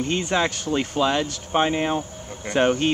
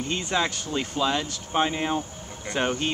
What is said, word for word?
He's actually fledged by now, okay. so he